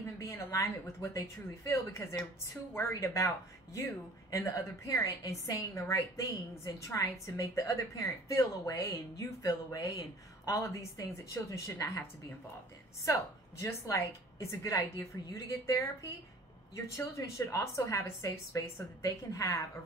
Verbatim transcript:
even be in alignment with what they truly feel, because they're too worried about you and the other parent and saying the right things and trying to make the other parent feel away and you feel away and all of these things that children should not have to be involved in. So just like it's a good idea for you to get therapy, your children should also have a safe space so that they can have a